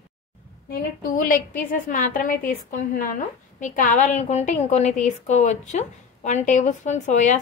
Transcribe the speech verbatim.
నేను two leg pieces మాత్రమే తీసుకుంటున్నాను. మీకు కావాలనుకుంటే ఇంకొన్ని తీసుకోవచ్చు. One table spoon soya